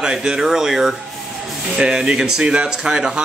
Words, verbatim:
I did earlier, and you can see that's kind of hot.